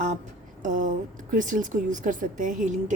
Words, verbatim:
आप क्रिस्टल्स को यूज़ कर सकते हैं हीलिंग